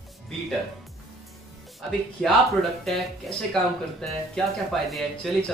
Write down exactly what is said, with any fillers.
Beater. अब ये क्या प्रोडक्ट है, कैसे काम करता है, क्या क्या फायदे हैं, चलिए